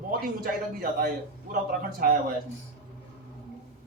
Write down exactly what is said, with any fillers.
बहुत ही ऊंचाई तक भी जाता है, पूरा उत्तराखंड छाया हुआ है इसमें।